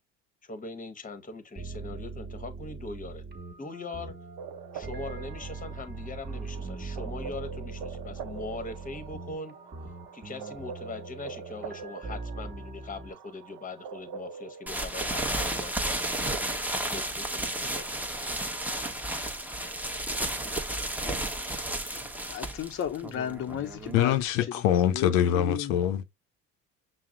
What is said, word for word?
شما بین این چند تا میتونید سناریوتون انتخاب کنید. دو یارت دو یار شما رو نمیشناسن، همدیگر هم نمیشناسن، شما یارتو میشناسی، پس معارفه‌ای بکن که کسی متوجه نشه که آقا شما حتما میدونی قبل خودت یا بعد خودت مافیاست که بخواد. چون سال اون رندومایزی که برام چه کامنت تلگرام تو